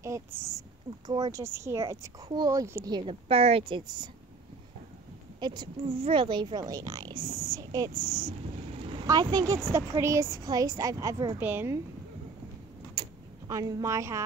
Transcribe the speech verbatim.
It's gorgeous here. It's cool. You can hear the birds. It's it's really, really nice. It's I think it's the prettiest place I've ever been on my house.